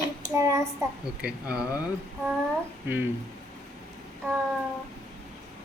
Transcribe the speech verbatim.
ఇట్లా రాస్తా. ఓకే. ఆ ఆ ఆ